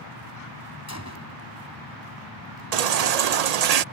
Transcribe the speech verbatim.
(no speech)